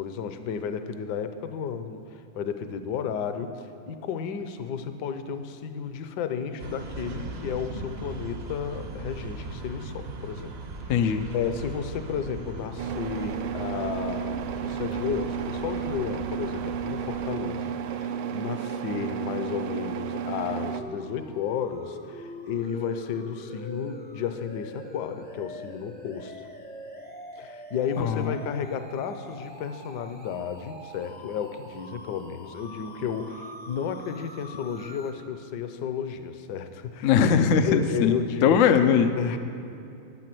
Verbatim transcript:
horizonte? Bem, vai depender da época do ano, vai depender do horário, e com isso você pode ter um signo diferente daquele que é o seu planeta regente, que seria o Sol, por exemplo. Entendi. É, se você, por exemplo, nascer ah, você é de Leão, se o Sol de Leão, por exemplo, em Fortaleza, nascer mais ou menos às dezoito horas, ele vai ser do signo de ascendência Aquário, que é o signo oposto. E aí você ah. vai carregar traços de personalidade, certo? É o que dizem, pelo menos. Eu digo que eu não acredito em astrologia, mas que eu sei astrologia, certo? Estão vendo aí.